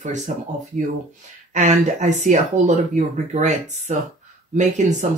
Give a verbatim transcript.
for some of you. And I see a whole lot of you regrets uh, making some